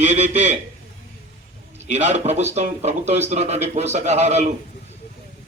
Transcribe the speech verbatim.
ఏదైతే ఈనాడు ప్రభుత్వం ప్రభుత్వం ఇస్తున్నటువంటి పోషకాహారాలు